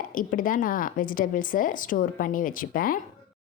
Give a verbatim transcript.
இப்படி தான் நான் வெஜிடபிள்ஸை ஸ்டோர் பண்ணி வச்சுப்பேன்.